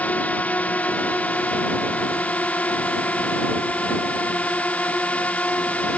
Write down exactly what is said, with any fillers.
(no speech)